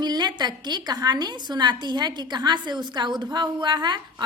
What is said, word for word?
मिलने तक की कहानी सुनाती है कि कहाँ से उसका उद्भव हुआ है